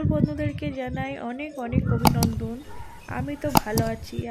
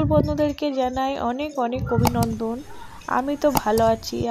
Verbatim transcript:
বন্ধুদেরকে জানাই অনেক অনেক অভিনন্দন। আমি তো ভালো আছি।